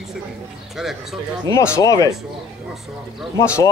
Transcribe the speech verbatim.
Careca, só troca. Uma só, velho. Uma só. Uma só.